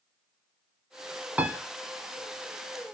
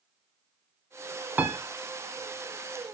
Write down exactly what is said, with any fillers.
(no speech)